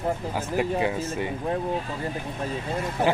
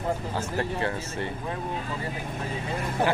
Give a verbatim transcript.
Aztec, sí. Con huevo, corriente con callejero.